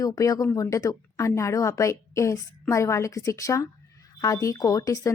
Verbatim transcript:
ఉపయోగం ఉండదు అన్నాడు అబ్బాయి. ఎస్, మరి వాళ్ళకి శిక్ష అది కోర్టు ఇస్తుంది